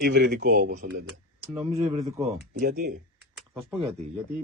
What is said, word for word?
Υβριδικό όπως το λέτε. Νομίζω υβριδικό. Γιατί? Θα σου πω γιατί. γιατί...